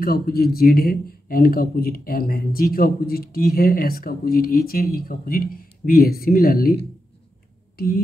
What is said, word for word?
का opposite Z है, N का अपोजिट एम है, जी का अपोजिट टी है, एस का अपोजिट एच है, ई का अपोजिट बी है। Similarly T